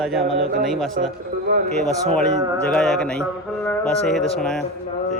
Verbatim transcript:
ਜਾਂ ਮਤਲਬ ਕਿ ਨਹੀਂ ਵਸਦਾ, ਕਿ ਵਸੋਂ ਵਾਲੀ ਜਗ੍ਹਾ ਆ ਕਿ ਨਹੀਂ, ਬਸ ਇਹ ਦੱਸਣਾ ਆ।